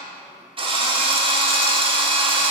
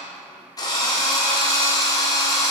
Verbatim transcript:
(no speech)